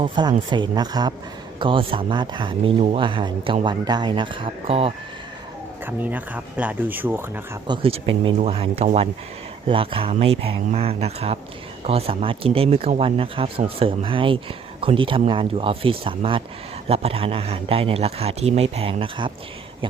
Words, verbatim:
ฝรั่งเศสนะครับก็สามารถหาเมนูอาหารกลางวันได้นะครับก็คำนี้นะครับปลาดูชูนะครับก็คือจะเป็นเมนูอาหารกลางวันราคาไม่แพงมากนะครับก็สามารถกินได้มื้อกลางวันนะครับส่งเสริมให้คนที่ทำงานอยู่ออฟฟิศสามารถรับประทานอาหารได้ในราคาที่ไม่แพงนะครับอย่าง